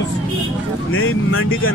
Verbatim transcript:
नहीं मंडी का